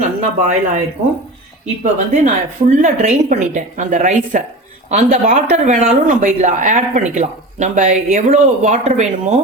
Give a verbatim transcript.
நல்லா பாயில் ஆயிருக்கும். இப்போ வந்து நான் ஃபுல்லாக ட்ரெயின் பண்ணிட்டேன் அந்த ரைஸை. அந்த வாட்டர் வேணாலும் நம்ம இதில் ஆட் பண்ணிக்கலாம். நம்ம எவ்வளோ வாட்டர் வேணுமோ